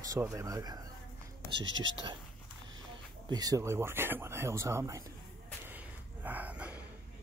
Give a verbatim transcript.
sort them out. This is just to basically work out what the hell's happening. Um,